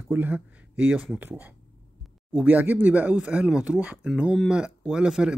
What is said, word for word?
كلها هي في مطروح. وبيعجبني بقى قوي في اهل مطروح ان هم ولا فرق